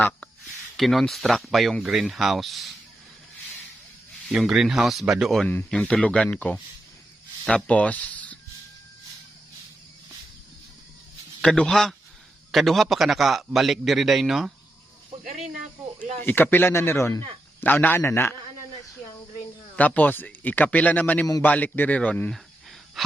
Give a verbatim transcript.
kinonstruct pa yung greenhouse. Yung greenhouse ba doon, yung tulugan ko. Tapos, kaduha, kaduha pa ka nakabalik diri day, no? Pag-ari na ako, last. Ikapila na ni Ron. Na, naan na na. Naan na na siyang greenhouse. Tapos, ikapila naman ni mong balik diri Ron.